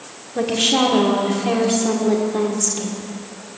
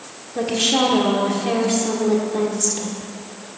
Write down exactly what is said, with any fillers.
like a shadow on a fair sunlit landscape.